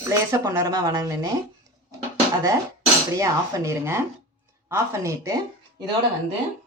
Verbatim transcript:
லேசாக பொன்னரமாக வணங்கினே அதை அப்படியே ஆஃப் பண்ணிடுங்க. ஆஃப் பண்ணிவிட்டு இதோட வந்து